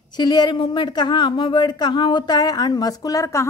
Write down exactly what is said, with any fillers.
ciliary movement कहाँ, अमोबॉइड कहाँ होता है, एंड मस्कुलर कहाँ